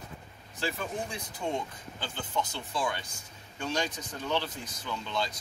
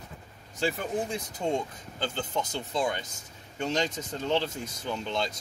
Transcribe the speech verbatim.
So for all this talk of the fossil forest, you'll notice that a lot of these strombolites